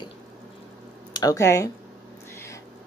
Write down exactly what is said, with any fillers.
Okay?